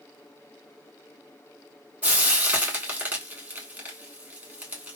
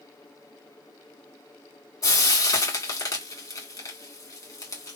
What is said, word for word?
(no speech)